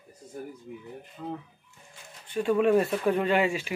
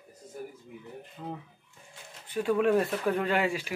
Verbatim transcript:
Accessories भी है। हाँ, उससे तो बोले मैं सबका जो जो है